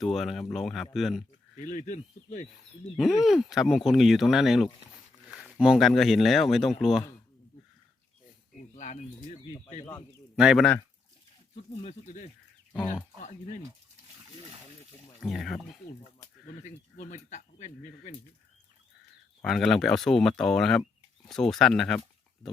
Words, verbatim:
ตัวนะครับร้องหาเพื่อนทรัพย์มงคลก็อยู่ตรงนั้นเองลูกมองกันก็เห็นแล้วไม่ต้องกลัวในปะนะอ๋อนี่ครับควานกำลังไปเอาโซ่มาต่อนะครับโซ่สั้นนะครับ